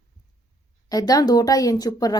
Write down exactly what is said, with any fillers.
ਇੱਦਾਂ ਦੋ ਢਾਈ ਇੰਚ ਉੱਪਰ